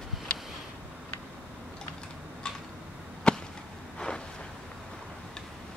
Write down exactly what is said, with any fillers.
(no speech)